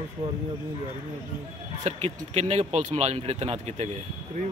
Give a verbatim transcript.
ਸਵਾਰੀਆਂ ਆਪਣੀਆਂ ਜਾ ਰਹੀਆਂ। ਸਰ ਕਿੰਨੇ ਕੁ ਪੁਲਿਸ ਮੁਲਾਜ਼ਮ ਜਿਹੜੇ ਤੈਨਾਤ ਕੀਤੇ ਗਏ?